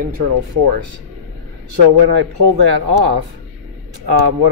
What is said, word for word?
internal force. So when I pull that off, um, what